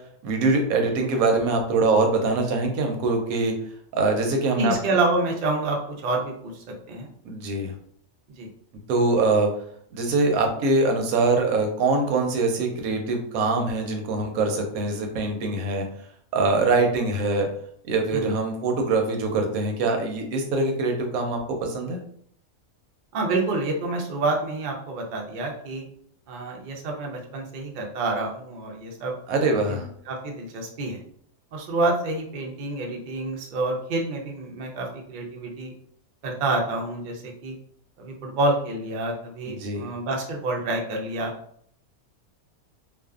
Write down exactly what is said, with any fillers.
Video editing के बारे में आप थोड़ा और बताना चाहेंगे हमको कि अ, जैसे कि नहीं, हमने इसके आपको अलावा मैं चाहूँगा आप कुछ और भी पूछ सकते हैं। जी। जी। तो अ, जैसे आपके अनुसार अ, कौन-कौन से ऐसे क्रिएटिव काम हैं जिनको हम कर सकते हैं? जैसे पेंटिंग है अ, राइटिंग है या हुँ, फिर हुँ। हम फ़ोटोग्राफ़ी जो करते हैं, क्या ये इस तरह के क्रिएटिव काम आपको पसंद है? हाँ, बिल्कुल, ये तो मैं शुरुआत में ही आपको बता दिया कि अ, ये सब मैं बचपन से ही करता आ रहा हूँ और ये सब अरे मुझे वाह! काफ़ी दिलचस्पी है। और शुरुआत से ही पेंटिंग, एडिटिंग्स और खेल में भी मैं काफ़ी क्रिएटिविटी करता आता हूँ। जैसे कि कभी फुटबॉल खेल लिया, कभी अ, जी। बास्केटबॉल ट्राई कर लिया।